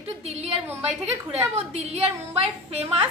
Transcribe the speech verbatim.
একটু দিল্লি আর মুম্বাই থেকে ঘুরে যাবো। দিল্লি আর মুম্বাই ফেমাস